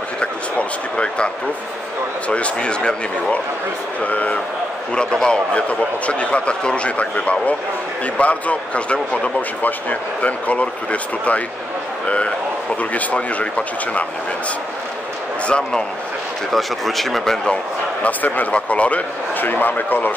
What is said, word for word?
Architektów z Polski, projektantów, co jest mi niezmiernie miło. Uradowało mnie to, bo w poprzednich latach to różnie tak bywało i bardzo każdemu podobał się właśnie ten kolor, który jest tutaj po drugiej stronie, jeżeli patrzycie na mnie, więc za mną, czyli teraz się odwrócimy, będą następne dwa kolory, czyli mamy kolor